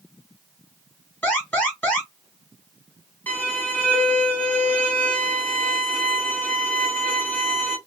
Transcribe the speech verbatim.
(no speech)